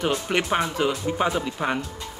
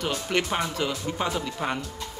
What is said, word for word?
So play pan to be part of the pan.